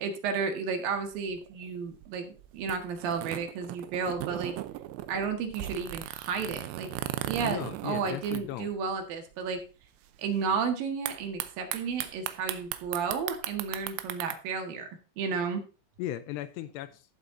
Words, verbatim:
it's better, like, obviously, if you, like, you're not going to celebrate it because you failed, but, like, I don't think you should even hide it. Like, yeah, no, oh, yeah, I didn't don't. do well at this, but, like, acknowledging it and accepting it is how you grow and learn from that failure, you know? Yeah, and I think that's